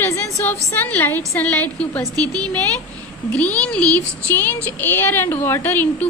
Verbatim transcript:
presence of sunlight, sunlight की उपस्थिति में green leaves change air and water into